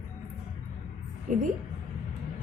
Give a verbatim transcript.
ఇది